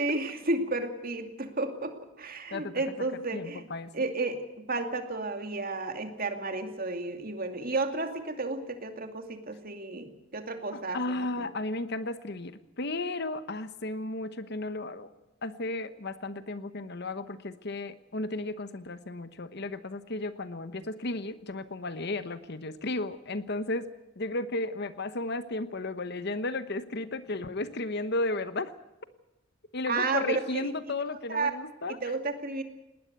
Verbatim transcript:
Sí, sin cuerpito. Ya te toca sacar Entonces, tiempo para eso. eh, eh, falta todavía este armar eso y, y bueno, y otro así que te guste, que otra cosita así, que otra cosa haces Ah, a así. mí me encanta escribir, pero hace mucho que no lo hago. Hace bastante tiempo que no lo hago porque es que uno tiene que concentrarse mucho. Y lo que pasa es que yo cuando empiezo a escribir, yo me pongo a leer lo que yo escribo. Entonces, yo creo que me paso más tiempo luego leyendo lo que he escrito que luego escribiendo de verdad. Y luego Ah, pero y, corrigiendo todo y, lo que no me gusta, y gusta. te gusta escribir.